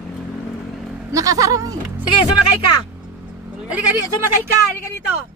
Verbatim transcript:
Nakasarami. Sige, sumakay ka. Halika dito, sumakay ka. Halika dito.